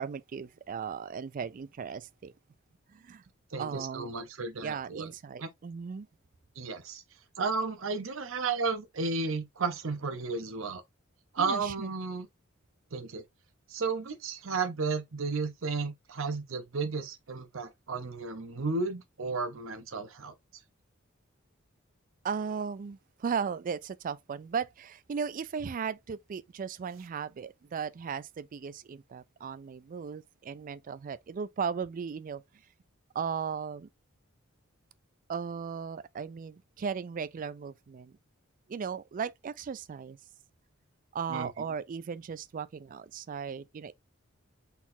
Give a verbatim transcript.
informative uh, and very interesting Thank you so um much for that yeah one. insight. Mm-hmm. Yes. Um, I do have a question for you as well. Yeah, sure. Um, Thank you. So, which habit do you think has the biggest impact on your mood or mental health? Um, well, that's a tough one. But, you know, if I had to pick just one habit that has the biggest impact on my mood and mental health, it will probably, you know, um, uh, I mean, getting regular movement, you know, like exercise, uh, Mm-hmm. or even just walking outside. You know,